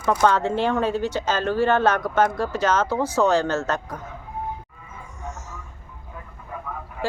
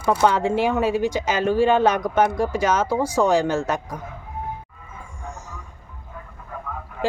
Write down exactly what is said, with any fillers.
ਆਪਾਂ ਪਾ ਦਿੰਦੇ ਹਾਂ ਹੁਣ ਇਹਦੇ ਵਿੱਚ ਐਲੋਵੇਰਾ ਲਗਭਗ ਪੰਜਾਹ ਤੋਂ ਸੌ ਐਮ ਐਲ ਤੱਕ।